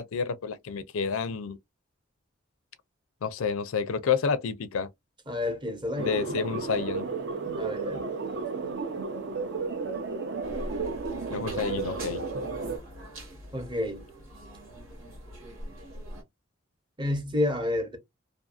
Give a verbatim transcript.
tierra, pero las que me quedan, no sé, no sé, creo que va a ser la típica A ver, piénsala. de si es un Saiyan. A ver. Es un Saiyan, ok. Ok. Este, a ver.